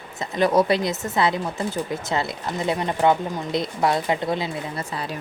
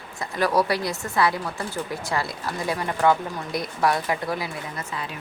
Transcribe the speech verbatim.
Open చేస్తూ శారీ మొత్తం చూపించాలి. అందులో ఏమైనా ప్రాబ్లం ఉండి బాగా కట్టుకోలేని విధంగా శారీ